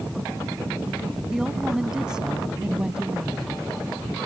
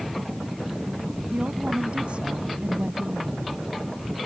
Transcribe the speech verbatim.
The old woman did so, and went away.